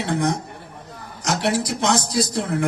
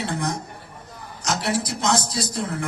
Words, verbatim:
అక్కడి నుంచి పాస్ చేస్తున్నాను.